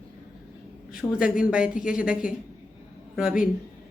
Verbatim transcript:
সবুজ একদিন বাইরে থেকে এসে দেখে রবিন